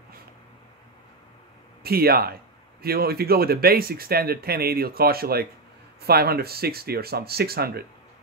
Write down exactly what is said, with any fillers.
P I. If you if you go with the basic standard ten eighty, it'll cost you like five hundred sixty or something, six hundred.